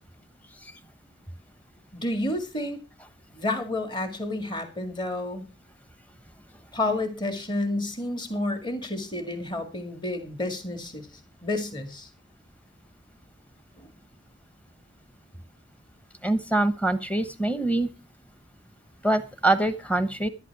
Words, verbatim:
Do you think that will actually happen though? Politicians seems more interested in helping big businesses business. In some countries, maybe, but other countries